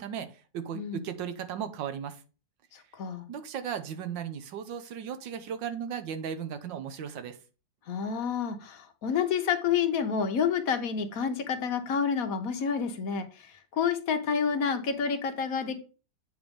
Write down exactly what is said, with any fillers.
ため、うこうん、受け取り方も変わります。そっか。読者が自分なりに想像する余地が広がるのが現代文学の面白さです。ああ、同じ作品でも読むたびに感じ方が変わるのが面白いですね。こうした多様な受け取り方がで